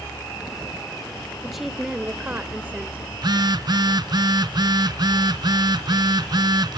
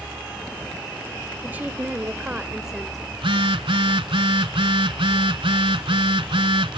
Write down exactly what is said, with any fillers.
The chief men were caught and sent.